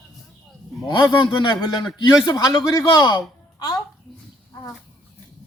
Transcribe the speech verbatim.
মহা যন্ত্রণায় ফেললাম না, কি হয়েছে ভালো করে কও।